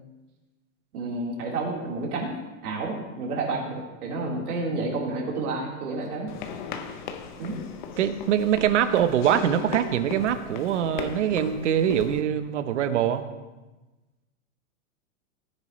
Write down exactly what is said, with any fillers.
um, hệ thống, một cái cánh ảo mình có thể bay được. Thì nó là một cái dạy công nghệ của tương lai, tôi nghĩ là thế. Cái mấy mấy cái map của Overwatch thì nó có khác gì mấy cái map của uh, mấy cái game kia, ví dụ như Marvel Rivals không?